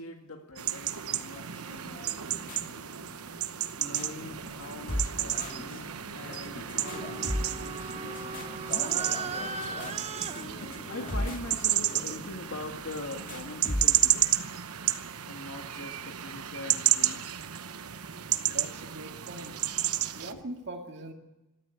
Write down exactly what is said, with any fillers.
appreciate the presence of knowing how much practice has to be put in. I find myself thinking about the common people today and not just the finisher and the that's a great point. We often focus on